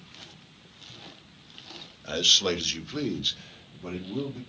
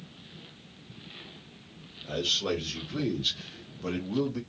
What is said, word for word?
As slight as you please, but it will be